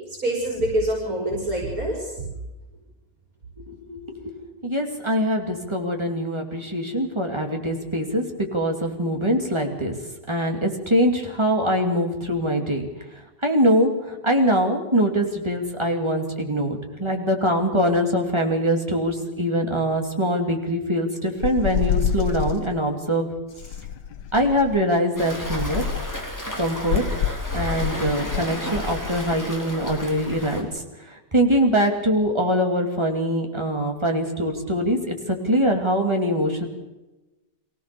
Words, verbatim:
spaces because of moments like this? Yes, I have discovered a new appreciation for advertised spaces because of movements like this, and it's changed how I move through my day. I know I now notice details I once ignored, like the calm corners of familiar stores. Even a small bakery feels different when you slow down and observe. I have realized that humor, comfort, and uh, connection after hiding in ordinary events. Thinking back to all our funny, uh, funny store stories, it's a clear how many emotions